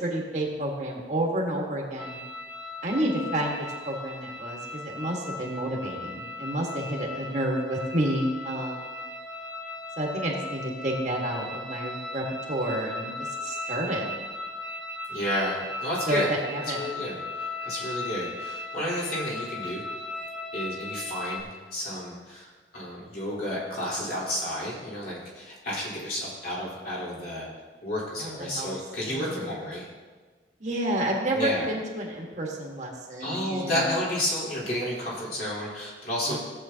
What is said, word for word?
thirty-day program over and over again. I need to find which program that was because it must have been motivating. It must have hit a nerve with me. Uh, so I think I just need to dig that out of my repertoire and just start it. Yeah. No, that's Start good. that That's habit. really good. That's really good. One other thing that you can do is maybe find some um, yoga classes outside. You know, like actually get yourself out of out of the work Out of zone, the right? So, house. because you work from home, right? Yeah, I've never Yeah. been to an in-person lesson. Oh, that that would be so. You know, getting out of your comfort zone, but also